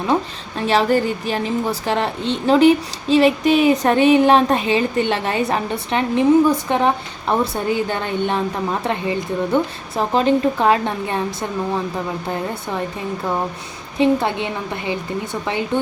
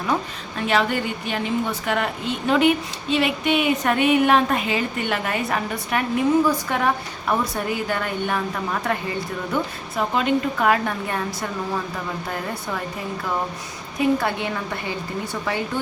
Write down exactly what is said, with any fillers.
ನಾನು ನಂಗೆ ಯಾವುದೇ ರೀತಿಯ ನಿಮಗೋಸ್ಕರ ಈ ನೋಡಿ ಈ ವ್ಯಕ್ತಿ ಸರಿ ಇಲ್ಲ ಅಂತ ಹೇಳ್ತಿಲ್ಲ ಗೈಸ್, ಅಂಡರ್ಸ್ಟ್ಯಾಂಡ್. ನಿಮಗೋಸ್ಕರ ಅವ್ರು ಸರಿ ಇದ್ದಾರಾ ಇಲ್ಲ ಅಂತ ಮಾತ್ರ ಹೇಳ್ತಿರೋದು. ಸೊ ಅಕಾರ್ಡಿಂಗ್ ಟು ಕಾರ್ಡ್ ನನಗೆ ಆನ್ಸರ್ ನೋ ಅಂತ ಬರ್ತಾ ಇದೆ. So I think think again ಅಂತ ಹೇಳ್ತೀನಿ. So pile two